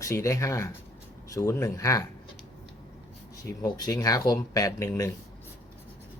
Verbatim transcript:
สี่ได้ห้าศูนย์หนึ่งห้าสิบหกสิงหาคมแปดหนึ่งหนึ่ง